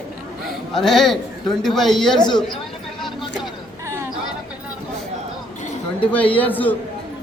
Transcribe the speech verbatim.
అరే twenty five years twenty five years